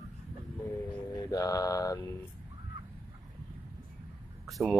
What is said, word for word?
dan semua